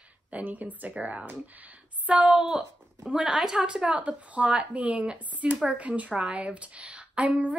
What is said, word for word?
then you can stick around. So when I talked about the plot being super contrived, I'm